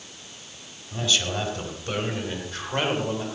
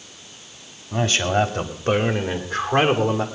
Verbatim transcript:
I shall have to burn an incredible amount.